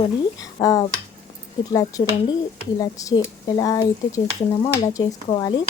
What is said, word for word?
కొని ఇట్లా చూడండి, ఇలా చే ఎలా అయితే చేస్తున్నామో అలా చేసుకోవాలి.